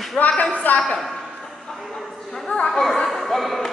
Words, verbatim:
Rock'em Sock'em. Remember Rock'em Sock'em?